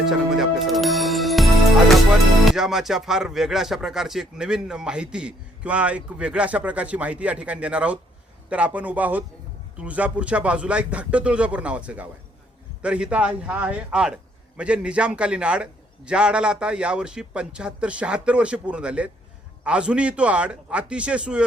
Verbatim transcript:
चॅनलमध्ये आपल्या सर्वांना आज आपण निजामाच्या फार वेगळ्या अशा प्रकारची एक नवीन माहिती किंवा एक वेगळ्या अशा प्रकारची माहिती या ठिकाणी देणार आहोत। तर आपण उभा आहोत तुळजापूरच्या बाजूला एक धाकटं तुळजापूर नावाचं गाव आहे। तर इथं हा आहे आड, म्हणजे निजामकालीन आड, ज्या आडाला आता यावर्षी पंच्याहत्तर शहात्तर वर्ष पूर्ण झालेत। अजूनही तो आड अतिशय सुव्यवस्थित